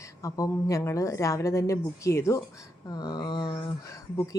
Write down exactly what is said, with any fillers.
അപ്പം ഞങ്ങൾ രാവിലെ തന്നെ ബുക്ക് ചെയ്തു. ബുക്ക്